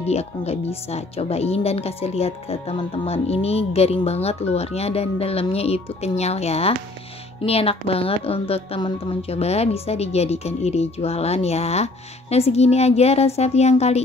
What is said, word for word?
jadi aku nggak bisa cobain dan kasih lihat ke teman-teman. Ini garing banget luarnya dan dalamnya itu kenyal ya. Ini enak banget untuk teman-teman coba, bisa dijadikan ide jualan ya. Nah segini aja resep yang kali